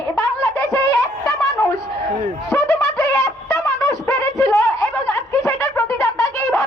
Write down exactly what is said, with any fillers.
বাংলাদেশে একটা মানুষ শুধুমাত্র একটা মানুষ পেরেছিল এবং আজকে সেটার প্রতিদান তাকে